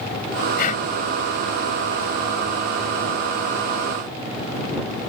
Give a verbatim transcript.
(no speech)